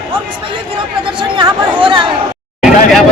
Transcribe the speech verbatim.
और उसमें ये विरोध प्रदर्शन यहाँ पर हो रहा है।